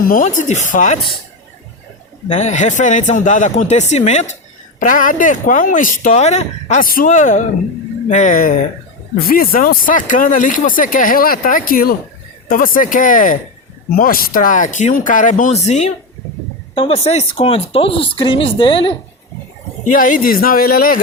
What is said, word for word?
um monte de fatos, né, referentes a um dado acontecimento, para adequar uma história à sua é, visão sacana ali que você quer relatar aquilo. Então você quer mostrar que um cara é bonzinho, então você esconde todos os crimes dele e aí diz, não, ele é legal.